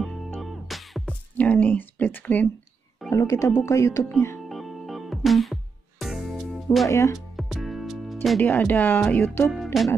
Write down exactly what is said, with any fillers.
Ya nih, split screen. Lalu kita buka YouTube-nya. Nah, dua ya. Jadi ada YouTube dan